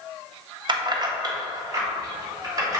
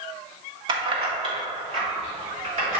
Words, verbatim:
(no speech)